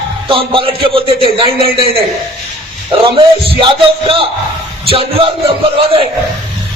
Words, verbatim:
तो हम पलट के बोलते थे नहीं नहीं नहीं नहीं, रमेश यादव का जानवर नंबर वन है।